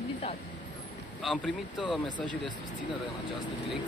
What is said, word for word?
Am primit mesaje de susținere în această direcție.